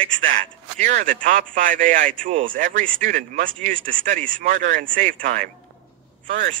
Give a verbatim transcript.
Fix that. Here are the top five A I tools every student must use to study smarter and save time. First,